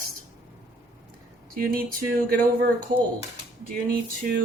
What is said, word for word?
Do you need to get over a cold? Do you need to